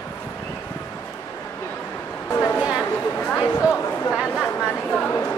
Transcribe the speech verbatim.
Besok saya nak mandi